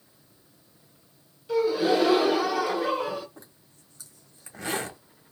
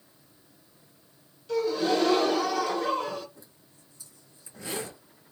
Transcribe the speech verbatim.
(no speech)